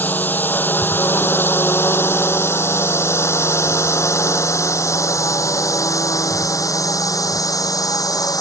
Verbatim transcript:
(no speech)